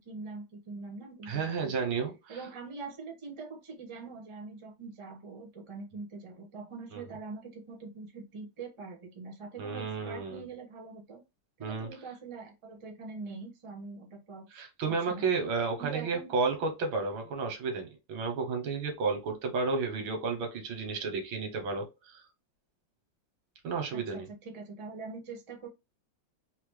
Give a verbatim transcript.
কিনলাম কি কিনলাম না বুঝতে হ্যাঁ, হ্যাঁ, পারতেছি। জানিও। এবং আমি আসলে চিন্তা করছি কি জানো? যে আমি যখন যাবো দোকানে কিনতে যাবো, তখন আসলে হুম, হুম। তারা আমাকে ঠিকমতো বুঝে দিতে পারবে কিনা। সাথে কোনো এক্সপার্ট হুম, নিয়ে গেলে ভালো হতো। কিন্তু হুম। তুমি তো আসলে আপাতত এখানে নেই। সো আমি ওটা তো অপস তুমি অপশন আমাকে না। আহ, কিন্তু ওখানে গিয়ে এখন কল করতে পারো, আমার কোনো অসুবিধা নেই। তুমি আমাকে ওখান থেকে গিয়ে কল করতে পারো, ভিডিও কল বা কিছু জিনিসটা দেখিয়ে নিতে পারো, কোনো অসুবিধা আচ্ছা, নেই। আচ্ছা ঠিক আছে। তাহলে আমি চেষ্টা করব